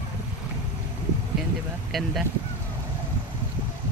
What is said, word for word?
Yan, di ba? Ganda.